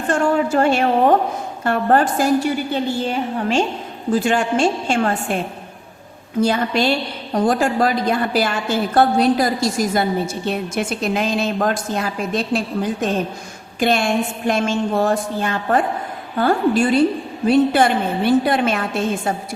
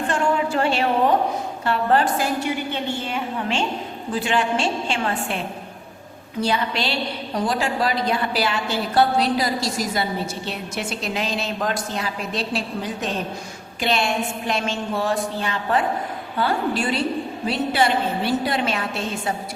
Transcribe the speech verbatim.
सरोवर जो है वो बर्ड सेंचुरी के लिए हमें गुजरात में फेमस है। यहाँ पे वाटर बर्ड यहाँ पे आते हैं कब, विंटर की सीज़न में, जैसे कि नए नए बर्ड्स यहाँ पे देखने को मिलते हैं। क्रेन्स, फ्लेमिंगोस यहाँ पर ड्यूरिंग विंटर में विंटर में आते हैं सब